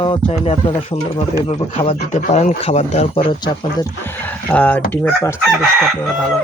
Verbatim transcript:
চাইলে আপনারা সুন্দরভাবে এভাবে খাবার দিতে পারেন। খাবার দেওয়ার পর হচ্ছে আপনাদের ডিমের পার্সেন্টেজটা আপনারা ভালো